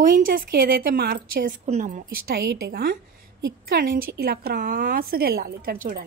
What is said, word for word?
Two ఇంచెస్కి ఏదైతే mark చేసుకున్నామో స్ట్రైట్గా ఇక్కడ నుంచి ఇలా క్రాస్గా వెళ్ళాలి. ఇక్కడ చూడండి